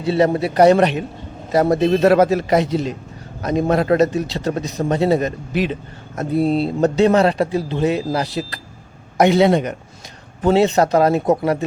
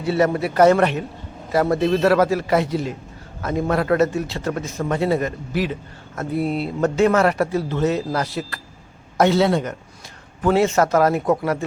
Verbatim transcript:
जिल्ह्यामध्ये कायम राहील. त्यामध्ये विदर्भातील काही जिल्हे आणि मराठवाड्यातील छत्रपती संभाजीनगर, बीड आणि मध्य महाराष्ट्रातील धुळे, नाशिक, अहिल्यानगर, पुणे, सातारा आणि कोकणातील